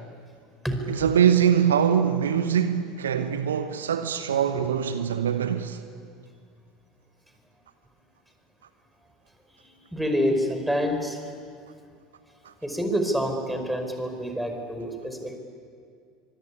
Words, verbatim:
It's amazing how music can evoke such strong emotions and memories. Really, sometimes a single song can transport me back to specific